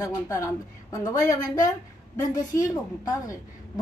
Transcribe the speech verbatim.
Aguantar. Cuando vaya a vender, bendecirlo, compadre.